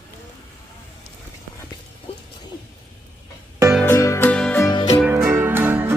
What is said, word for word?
(no speech)